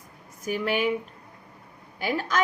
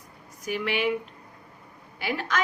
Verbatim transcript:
cement and iron.